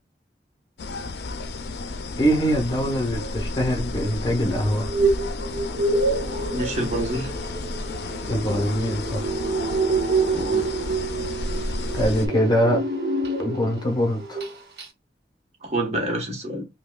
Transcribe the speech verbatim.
ايه هي الدولة اللي بتشتهر بإنتاج القهوة؟ مش البرازيل؟ البرازيل صح. ادي كده بونت بونت. خد بقى يا باشا السؤال.